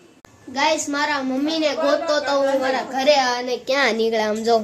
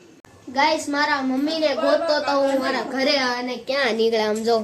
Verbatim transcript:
guys મારા મમ્મીને ગોતતો તો હું મારા ઘરે અને ક્યાં નીકળ્યા આમ જો